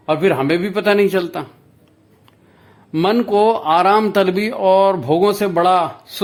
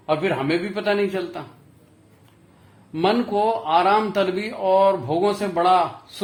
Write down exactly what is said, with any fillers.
और फिर हमें भी पता नहीं चलता। मन को आराम तलबी और भोगों से बड़ा